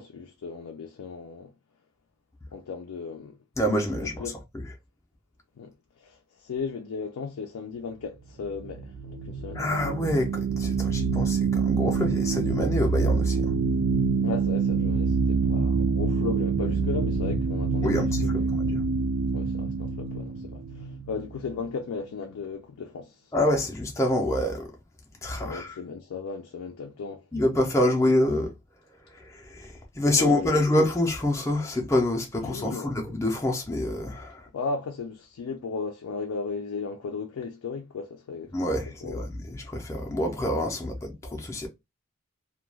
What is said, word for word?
C'est juste, on a baissé en, en termes de... Ah, moi, je me, je m'en sors plus. C'est, je vais te dire exactement, c'est samedi vingt-quatre mai. Donc une semaine. Ah ouais, j'y pense, c'est un gros flop. Il y avait Sadio Mané au Bayern aussi. Hein. Ouais, c'est vrai, Sadio Mané, c'était pas un gros flop. J'avais pas jusque-là, mais c'est vrai qu'on attendait. Oui, un petit flop, on va dire. Ouais, c'est vrai, c'est un flop, ouais, non, c'est vrai. Ouais, du coup, c'est le vingt-quatre mai, la finale de Coupe de France. Ah ouais, c'est juste avant, ouais. Tra... Une semaine, ça va, une semaine, t'as le temps. Il va pas faire jouer. Euh... Il va sûrement pas la jouer à fond, je pense. Hein. C'est pas, non, c'est pas qu'on s'en fout de la Coupe de France, mais. Euh... Ah, après, c'est stylé pour euh, si on arrive à réaliser un quadruplé historique, quoi. Ça serait. Ouais, c'est vrai, mais je préfère. Bon, après, Reims, on n'a pas trop de soucis.